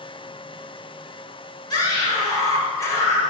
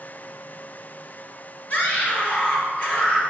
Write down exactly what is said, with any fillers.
(no speech)